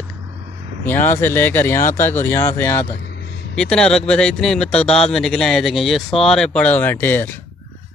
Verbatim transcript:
यहाँ से लेकर यहाँ तक और यहाँ से यहाँ तक इतने रकबे थे, इतनी तादाद में निकले हैं। देखें ये सारे पड़े हुए हैं ढेर।